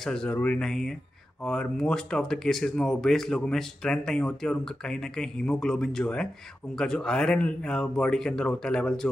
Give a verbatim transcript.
ऐसा ज़रूरी नहीं है। और मोस्ट ऑफ द केसेस में ओबेस लोगों में स्ट्रेंथ नहीं होती है और उनका कहीं ना कहीं हीमोग्लोबिन जो है, उनका जो आयरन बॉडी के अंदर होता है लेवल जो